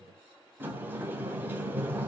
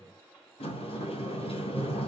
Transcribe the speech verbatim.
(no speech)